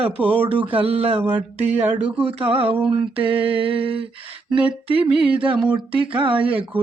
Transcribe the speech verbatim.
పోడు కల్ల వట్టి అడుగుతా ఉంటే నెత్తి మీద ముట్టికాయ